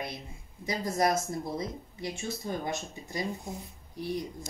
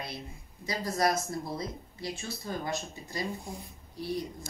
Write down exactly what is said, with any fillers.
Де б ви зараз не були, я чувствую вашу підтримку і